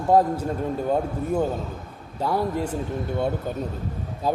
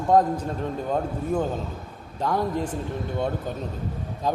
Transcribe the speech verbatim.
సంపాదించినటువంటి వాడు దుర్యోధనుడు, దానం చేసినటువంటి వాడు కర్ణుడు.